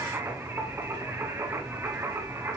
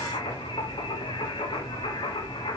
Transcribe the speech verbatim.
(no speech)